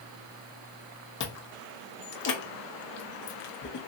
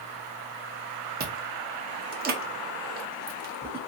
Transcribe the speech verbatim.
(no speech)